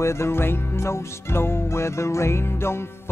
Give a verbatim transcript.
Where there ain't no snow, where the rain don't fall.